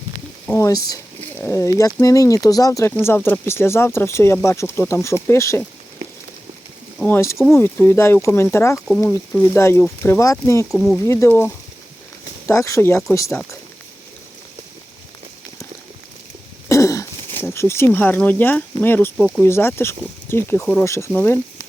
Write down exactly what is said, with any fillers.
Ось, як не нині, то завтра, як не завтра, післязавтра, все, я бачу, хто там що пише. Ось, кому відповідаю в коментарях, кому відповідаю в приватні, кому відео. Так що якось так. Так що всім гарного дня, миру, спокою, затишку, тільки хороших новин.